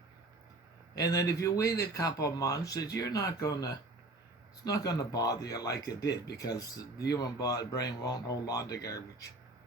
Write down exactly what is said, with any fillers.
And then if you wait a couple of months, you're not going to, it's not going to bother you like it did, because the human brain won't hold on to garbage.